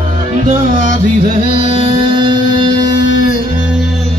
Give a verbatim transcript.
दारी रे